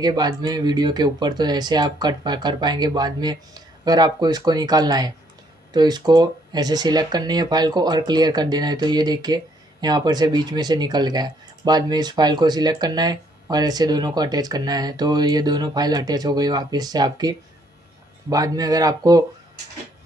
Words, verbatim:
के बाद में वीडियो के ऊपर, तो ऐसे आप कट कर पाएंगे बाद में अगर आपको इसको निकालना है तो इसको ऐसे सिलेक्ट करनी है फाइल को और क्लियर कर देना है। तो ये देखिए यहाँ पर से बीच में से निकल गया। बाद में इस फाइल को सिलेक्ट करना है और ऐसे दोनों को अटैच करना है। तो ये दोनों फाइल अटैच हो गई वापस से आपकी। बाद में अगर आपको